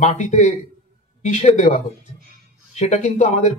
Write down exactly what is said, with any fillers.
মাটিতে পিষে দেওয়া হচ্ছে, সেটা কিন্তু আমাদের